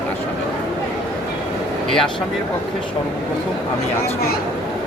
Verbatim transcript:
আসামি। এই আসামির পক্ষে সর্বপ্রথম আমি আজকে